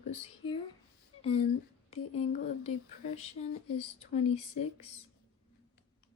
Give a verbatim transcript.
goes here, and the angle of depression is twenty-six.